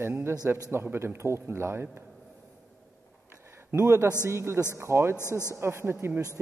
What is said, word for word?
Ende, selbst noch über dem toten Leib. Nur das Siegel des Kreuzes öffnet die Mysterie